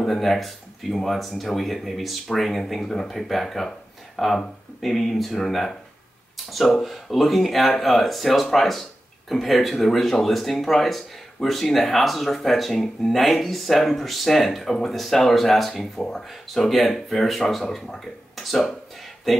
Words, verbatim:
the next few months until we hit maybe spring and things are going to pick back up, um, maybe even sooner than that. So looking at uh, sales price compared to the original listing price, we're seeing that houses are fetching ninety-seven percent of what the seller is asking for. So again, very strong seller's market. So thank